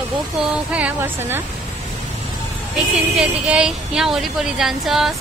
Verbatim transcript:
गएको खै यहाँ बस्छ न एकछिन त्यतिकै यहाँ वरिपरि जान्छ।